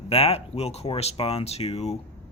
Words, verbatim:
That will correspond to